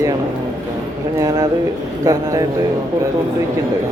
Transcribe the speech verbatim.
പക്ഷെ ഞാനത് കറക്റ്റായിട്ട് പുറത്തുകൊണ്ടിരിക്കുന്നുണ്ട്.